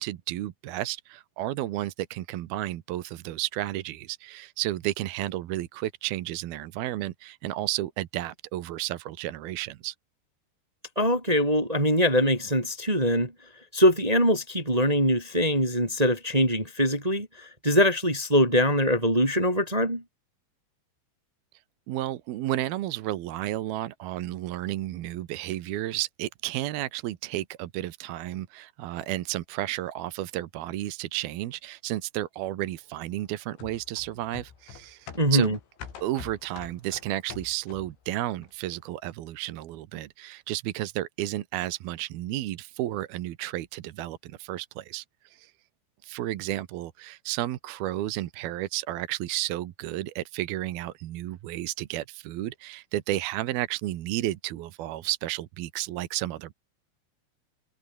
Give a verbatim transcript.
to do best are the ones that can combine both of those strategies. So they can handle really quick changes in their environment and also adapt over several generations. Oh, okay. Well, I mean, yeah, that makes sense too then. So if the animals keep learning new things instead of changing physically, does that actually slow down their evolution over time? Well, when animals rely a lot on learning new behaviors, it can actually take a bit of time uh, and some pressure off of their bodies to change since they're already finding different ways to survive. So, Hmm. over time, this can actually slow down physical evolution a little bit just because there isn't as much need for a new trait to develop in the first place. For example, some crows and parrots are actually so good at figuring out new ways to get food that they haven't actually needed to evolve special beaks like some other.